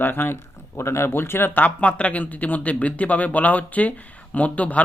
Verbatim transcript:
এখানে ওটা বলছি না, তাপমাত্রা কিন্তু ইতিমধ্যে বৃদ্ধি পাবে বলা হচ্ছে। মধ্য ভারত